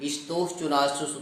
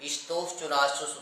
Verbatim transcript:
istoos cunoasos